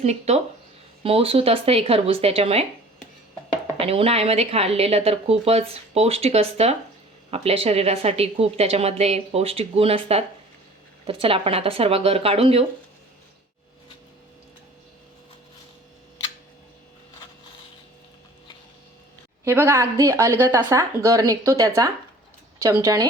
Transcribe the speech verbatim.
निघतो, मऊसूत असतं हे खरबूज त्याच्यामुळे, आणि उन्हाळ्यामध्ये खाल्लेलं तर खूपच पौष्टिक असतं आपल्या शरीरासाठी, खूप त्याच्यामधले पौष्टिक गुण असतात. तर चला आपण आता सर्व गर काढून घेऊ. हे बघा अगदी अलगद असा गर निघतो त्याचा चमच्याने.